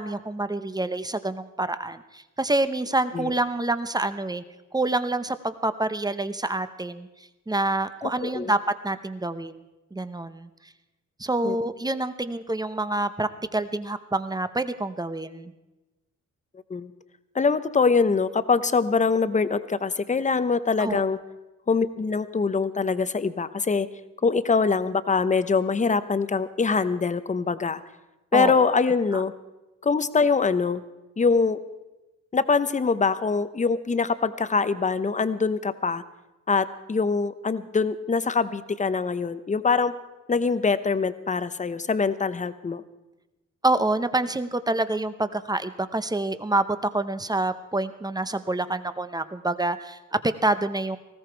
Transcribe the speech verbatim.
Niya kung mare-realize sa gano'ng paraan. Kasi minsan Hmm. kulang lang sa ano, eh, kulang lang sa pagpapa-realize sa atin na kung ano yung Totoo. dapat nating gawin, gano'n. Hmm. So, yun ang tingin ko yung mga praktikal ding hakbang na puwede kong gawin. Mm. Alam mo totoo yun 'no, kapag sobrang na-burnout ka kasi kailangan mo talagang Oo. humingi ng tulong talaga sa iba kasi kung ikaw lang baka medyo mahirapan kang i-handle kumbaga. Oo, Pero ayun tama. 'no, kumusta yung ano, yung napansin mo ba kung yung pinakapagkakaiba nung andun ka pa at yung andun nasa Cavite ka na ngayon, yung parang naging betterment para sa'yo sa mental health mo? Oo, napansin ko talaga yung pagkakaiba kasi umabot ako nun sa point nung nasa Bulacan ako na kumbaga apektado na yung